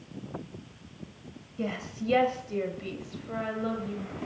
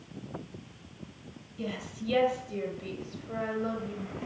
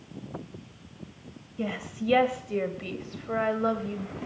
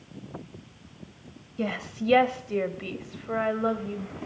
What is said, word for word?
Yes, yes, dear beast, for I love you.